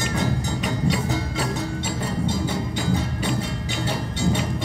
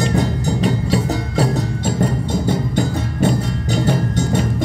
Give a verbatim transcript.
(no speech)